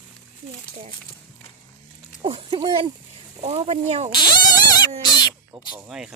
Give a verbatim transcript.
เนี่ยแตกโอ้ยเมินโอ้เป็นเหี่ยวเมินพบของง่ายครับ